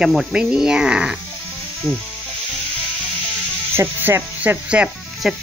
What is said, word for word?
จะหมดไหมเนี่ยแซ่บแซ่บแซ่บแซ่บ